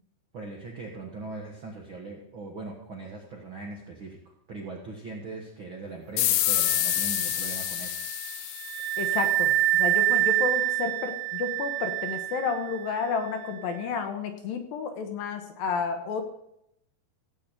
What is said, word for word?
por el hecho de que de pronto no eres tan sociable, o bueno, con esas personas en específico, pero igual tú sientes que eres de la empresa y todo, no, no tienes ningún problema con eso. Exacto. O sea, yo, pu- yo puedo ser, per- yo puedo pertenecer a un lugar, a una compañía, a un equipo, es más, a, o-